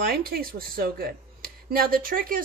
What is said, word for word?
Lime taste was so good. Now the trick is